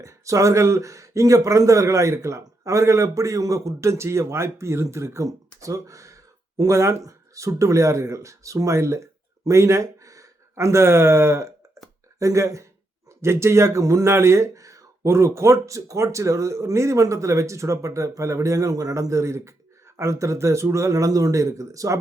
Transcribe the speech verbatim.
So அவர்கள் இங்கே பிறந்தவர்களாக இருக்கலாம். அவர்கள் எப்படி உங்கள் குற்றம் செய்ய வாய்ப்பு இருந்திருக்கும். ஸோ உங்கள் தான் சுட்டு விளையாடுறீர்கள், சும்மா இல்லை. மெயினாக அந்த எங்கள் ஜட்ஜையாவுக்கு முன்னாலேயே ஒரு கோட்ஸ் கோட்ஸில் ஒரு நீதிமன்றத்தில் வச்சு சுடப்பட்ட பல விடயங்கள் உங்கள் நடந்து இருக்குது. அடுத்தடுத்த சூடுகள் நடந்து கொண்டே இருக்குது. ஸோ